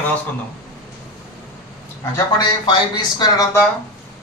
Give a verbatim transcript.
రాసుకుందాం. చెప్పండి, five be square ఎంత?